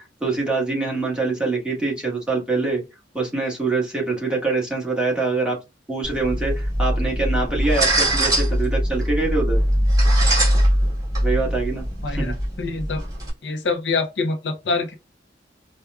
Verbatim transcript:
तुलसीदास जी ने हनुमान चालीसा लिखी थी छह सौ साल पहले। उसमें सूरज से पृथ्वी तक का डिस्टेंस बताया था। अगर आप पूछ रहे उनसे, आपने क्या नाप लिया है? आप तो सूरज से पृथ्वी तक चल के गए थे उधर? वही बात आएगी ना। हाँ यार, तो ये सब ये सब भी आपके मतलब तर्क